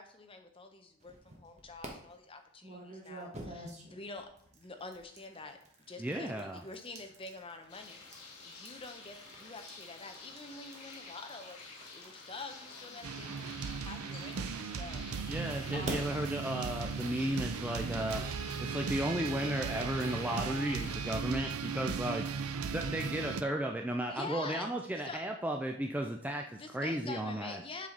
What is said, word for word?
Absolutely right. With all these work from home jobs and all these opportunities now, we don't understand that. Just yeah. because we're seeing this big amount of money, you don't get, you have to pay that back. Even when you win the lotto, which sucks, you still gotta pay it. Yeah, have you ever heard uh, the meme? It's like uh, it's like the only winner ever in the lottery is the government, because like they get a third of it no matter. Yeah. Well, they almost get a half of it because the tax is crazy on that. Yeah.